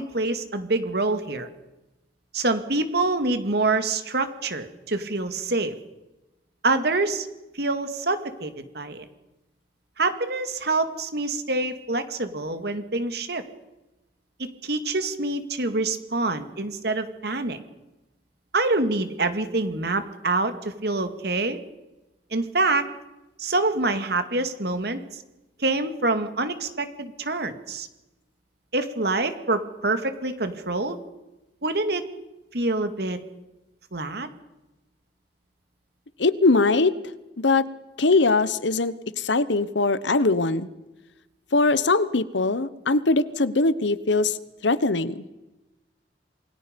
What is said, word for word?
plays a big role here. Some people need more structure to feel safe, others feel suffocated by it. Happiness helps me stay flexible when things shift. It teaches me to respond instead of panic. I don't need everything mapped out to feel okay. In fact, some of my happiest moments came from unexpected turns. If life were perfectly controlled, wouldn't it feel a bit flat? It might, but chaos isn't exciting for everyone. For some people, unpredictability feels threatening.